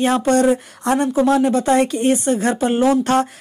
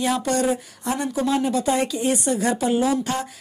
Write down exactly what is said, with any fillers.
यहाँ पर आनंद कुमार ने बताया कि इस घर पर लोन था